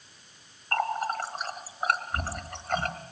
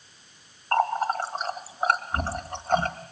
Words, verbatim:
(no speech)